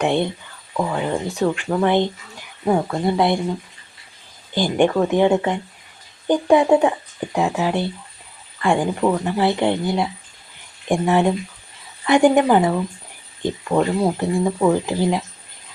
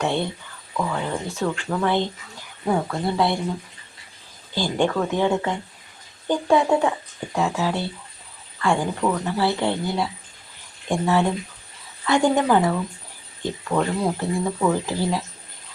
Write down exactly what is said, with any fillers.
തയ്യൽ ഓരോന്ന് സൂക്ഷ്മമായി നോക്കുന്നുണ്ടായിരുന്നു. എൻ്റെ കൊതിയെടുക്കാൻ എത്താത്തത എത്താത്താടെ അതിന് പൂർണ്ണമായി കഴിഞ്ഞില്ല. എന്നാലും അതിൻ്റെ മണവും ഇപ്പോഴും മൂക്കിൽ നിന്ന് പോയിട്ടുമില്ല.